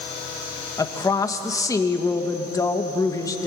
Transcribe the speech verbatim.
Across the sea rolled a dull, brutish